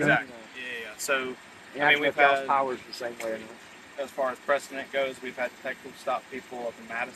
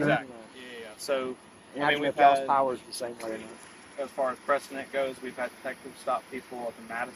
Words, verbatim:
Exactly. Yeah, yeah. So, I mean, we've had powers the same way. As far as precedent goes, we've had detectives stop people up in Madison.